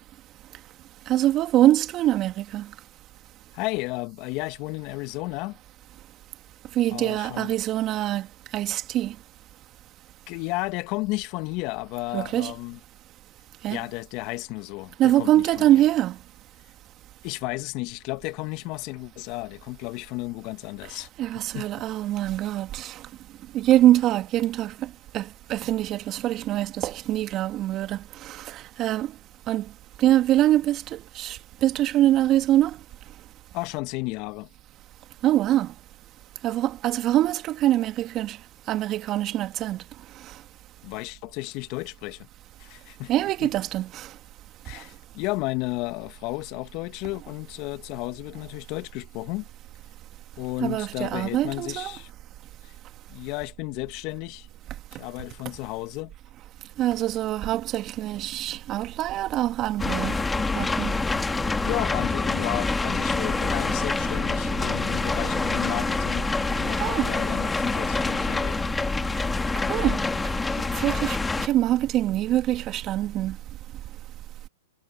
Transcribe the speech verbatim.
Also wo wohnst du in Amerika? Hi, äh, ja, ich wohne in Arizona. Wie Äh, der schon. Arizona Iced Tea. G- Ja, der kommt nicht von hier, aber Wirklich? ähm, Ja? ja, der, der heißt nur so. Na, Der wo kommt kommt nicht der von dann hier. her? Ich weiß es nicht. Ich glaube, der kommt nicht mal aus den U S A. Der kommt, glaube ich, von irgendwo ganz anders. Ja, was zur Hölle? Oh mein Gott. Jeden Tag, jeden Tag er- erfinde ich etwas völlig Neues, das ich nie glauben würde. Ähm, und ja, wie lange bist du, bist du schon in Arizona? Auch schon zehn Jahre. Oh wow. Ja, wo- Also warum hast du keinen amerikanisch, amerikanischen Akzent? Weil ich hauptsächlich Deutsch spreche. Hey, wie geht das denn? Ja, meine Frau ist auch Deutsche und äh, zu Hause wird natürlich Deutsch gesprochen. Aber auf Und da der behält Arbeit man und so? sich. Ja, ich bin selbstständig. Ich arbeite von zu Hause. Also so hauptsächlich Outlier oder auch andere Unternehmen? Ja, auch andere, ja, eigentlich so fertig selbstständig im Bereich auch Marketing. Äh, viele verschiedene Unternehmen. Hm, wirklich, ich habe Marketing nie wirklich verstanden.